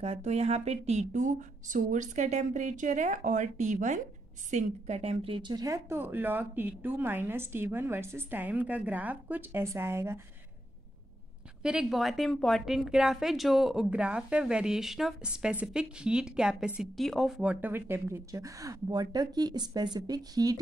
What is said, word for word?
का। तो यहाँ पे टी टू सोर्स का टेम्परेचर है और टी वन सिंक का टेम्परेचर है। तो log T to minus T one versus time का ग्राफ कुछ ऐसा आएगा। फिर एक बहुत ही इम्पॉर्टेंट ग्राफ है, जो ग्राफ है variation of specific heat capacity of water with temperature. Water की स्पेसिफिक हीट